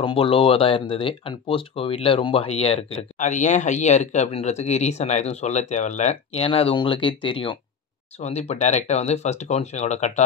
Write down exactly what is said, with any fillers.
ரொம்ப லோவாக தான் இருந்தது. அண்ட் போஸ்ட் கோவிடில் ரொம்ப ஹையாக இருக்குது. அது ஏன் ஹையாக இருக்குது அப்படின்றதுக்கு ரீசன் நான் எதுவும் சொல்ல தேவையில்ல, ஏன்னா அது உங்களுக்கே தெரியும். ஸோ வந்து இப்போ டேரெக்டாக வந்து ஃபஸ்ட் கவுன்சிலிங்கோட கட்